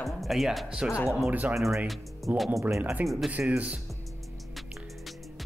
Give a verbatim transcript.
Uh, yeah, so it's a lot more designery, a lot more brilliant. I think that this is